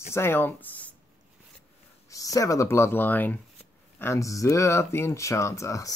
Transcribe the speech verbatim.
Seance, Sever the Bloodline, and Zur the Enchanter.